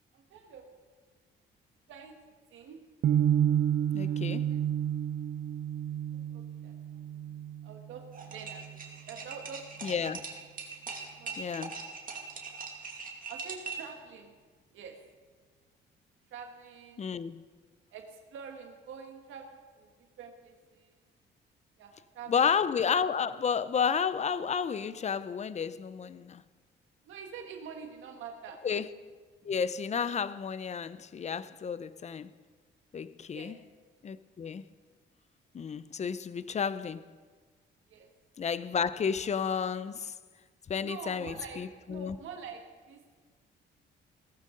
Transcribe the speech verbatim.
Okay. Yeah. Yeah. I'll say traveling. Yes, traveling, Mm. exploring, going, traveling to different places. Yeah, But traveling. how will how uh, but but how, how how will you travel when there's no money now? No, he said if money did not matter. Okay. Yes, you now have money and you have to all the time. Yes, Okay. Okay. Mm. So it will be traveling. yes. Like vacations, spending time No, more with like no, people. more like this